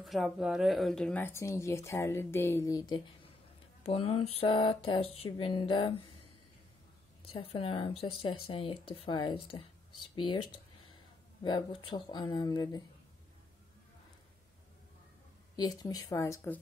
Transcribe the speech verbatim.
mikrobları öldürmək üçün yetərli deyil idi. Bununsa tərkibində səhv eləmirəmsə səksən yeddi faizdir spirt və bu çox önəmlidir. yetmiş faiz qız